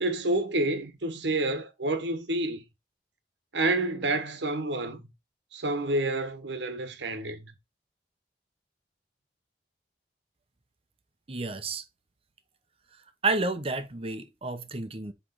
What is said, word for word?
It's okay to share what you feel, and that someone somewhere will understand it. Yes, I love that way of thinking